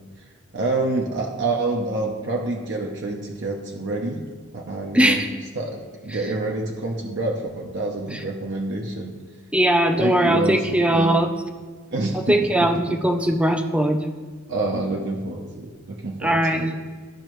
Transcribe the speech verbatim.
Um, I- I'll I'll probably get a train ticket ready and you know start getting ready to come to Bradford. That's a good recommendation. Yeah, don't Thank worry, I'll you take you also. out. I'll take you out if you come to Bradford. Uh, looking forward to it. Looking All forward to right. it.